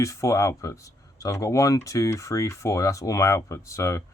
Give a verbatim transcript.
use four outputs. So I've got one, two, three, four. That's all my outputs. So